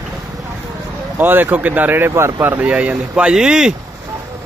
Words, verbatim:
ਉਹ ਦੇਖੋ ਕਿੱਦਾਂ ਰੇੜੇ ਭਰ ਭਰ ਲੈ ਆਈ ਜਾਂਦੇ ਭਾਜੀ।